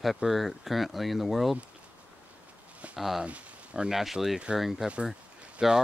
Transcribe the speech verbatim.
pepper currently in the world, uh, or naturally occurring pepper. There are